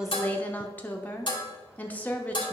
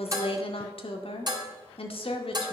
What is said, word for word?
was late in October, and to serve